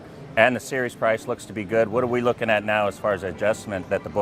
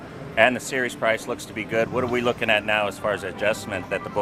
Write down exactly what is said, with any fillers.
and the series price looks to be good. What are we looking at now as far as adjustment that the book